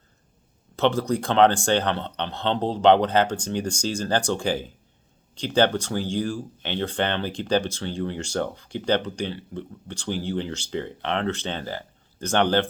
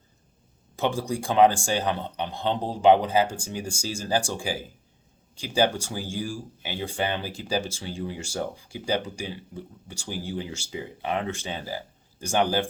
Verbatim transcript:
publicly come out and say I'm I'm humbled by what happened to me this season, that's okay. Keep that between you and your family. Keep that between you and yourself. Keep that within between you and your spirit. I understand that. It's not left